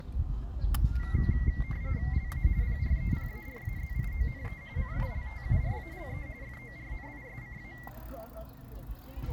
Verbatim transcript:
(no speech)